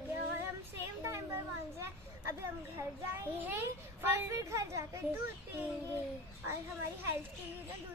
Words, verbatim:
और हम same time पर पहुँचे। अभी हम घर जाएंगे और फिर घर जाकर दूध पिएंगे और हमारी हेल्थ के लिए तो